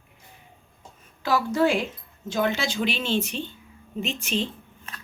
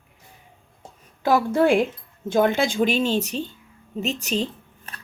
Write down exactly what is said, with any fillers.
টক দইয়ে জলটা ঝরিয়ে নিয়েছি, দিচ্ছি